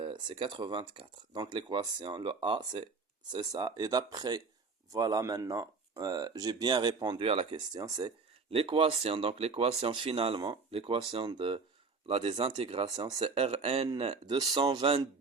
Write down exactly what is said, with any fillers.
euh, c'est quatre-vingt-quatre. Donc l'équation, le A, c'est ça. Et d'après, voilà maintenant, euh, j'ai bien répondu à la question, c'est l'équation. Donc l'équation finalement, l'équation de la désintegration, c'est Rn deux cent vingt-deux.